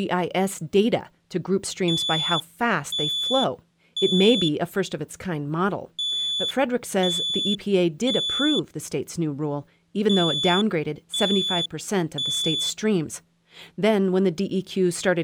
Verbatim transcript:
G I S data to group streams by how fast they flow. It may be a first-of-its-kind model. But Frederick says the E P A did approve the state's new rule, even though it downgraded seventy-five percent of the state's streams. Then, when the D E Q started